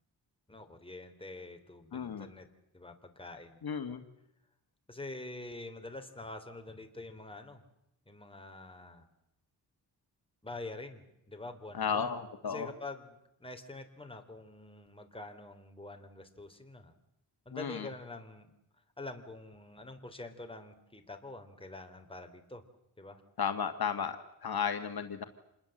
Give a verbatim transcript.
'No, kuryente, tubig, Mm. internet, 'di ba, pagkain. Mm. Kasi madalas nakasunod na dito yung mga ano, yung mga bayarin, 'di ba, buwan-buwan. Oo, Kasi totoo. kapag na-estimate mo na kung magkano ang buwan ng gastusin na, madali ka Mm. na lang alam kung anong porsiyento ng kita ko ang kailangan para dito, 'di ba? Tama, tama. Sang-ayon naman din ako.